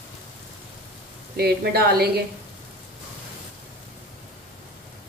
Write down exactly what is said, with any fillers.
Plate में डालेंगे।